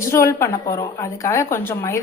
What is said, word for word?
Role பண்ண போகிறோம். அதுக்காக கொஞ்சம் மைதா